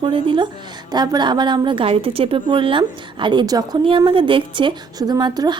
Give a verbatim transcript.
করে দিল। তারপর আবার আমরা গাড়িতে চেপে পড়লাম। আর এ যখনই আমাকে দেখছে শুধুমাত্র